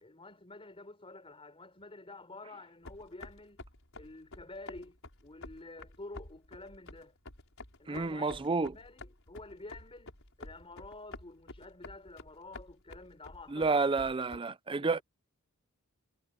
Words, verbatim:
المهندس المدني ده بص اقول لك على حاجه، المهندس المدني ده عباره عن ان هو بيعمل الكباري والطرق والكلام من ده. امم مظبوط. هو اللي بيعمل العمارات والمنشآت بتاعت العمارات والكلام من ده. لا لا لا لا